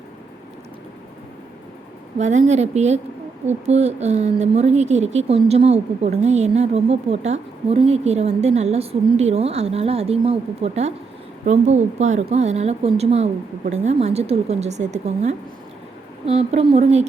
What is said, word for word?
வதங்குறப்பயே உப்பு இந்த முருங்கைக்கீரைக்கு கொஞ்சமாக உப்பு போடுங்க. ஏன்னா ரொம்ப போட்டால் முருங்கைக்கீரை வந்து நல்லா சுண்டிரும். அதனால் அதிகமாக உப்பு போட்டால் ரொம்ப உப்பாக இருக்கும். அதனால் கொஞ்சமாக உப்பு போடுங்க. மஞ்சத்தூள் கொஞ்சம் சேர்த்துக்கோங்க. அப்புறம் முருங்கை